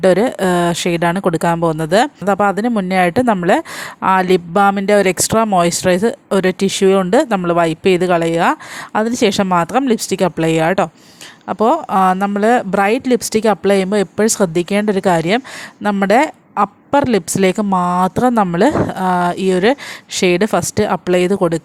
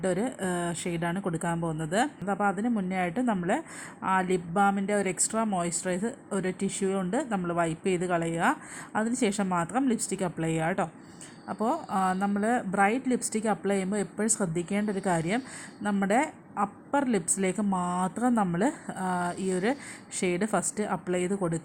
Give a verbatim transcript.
ഒരു ഷെയ്ഡാണ് കൊടുക്കാൻ പോകുന്നത്. അപ്പോൾ അതിന് മുന്നേ ആയിട്ട് നമ്മൾ ആ ലിപ് ബാമിൻ്റെ ഒരു എക്സ്ട്രാ മോയ്സ്ചറൈസ് ഒരു ടിഷ്യൂ കൊണ്ട് നമ്മൾ വൈപ്പ് ചെയ്ത് കളയുക. അതിനുശേഷം മാത്രം ലിപ്സ്റ്റിക്ക് അപ്ലൈ ചെയ്യുക കേട്ടോ. അപ്പോൾ നമ്മൾ ബ്രൈറ്റ് ലിപ്സ്റ്റിക്ക് അപ്ലൈ ചെയ്യുമ്പോൾ എപ്പോഴും ശ്രദ്ധിക്കേണ്ട ഒരു കാര്യം, നമ്മുടെ അപ്പർ ലിപ്സിലേക്ക് മാത്രം നമ്മൾ ഈ ഒരു ഷെയ്ഡ് ഫസ്റ്റ് അപ്ലൈ ചെയ്ത് കൊടുക്കുക.